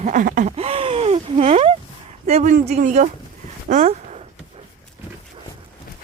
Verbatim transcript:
세븐 지금 이거 어?